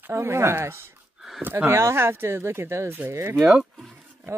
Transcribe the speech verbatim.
Oh my yeah. gosh. Okay, yeah. I'll have to look at those later. Yep.